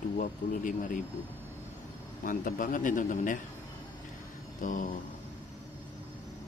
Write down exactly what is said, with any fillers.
dua puluh lima ribu. Mantap banget nih teman-teman ya. Tuh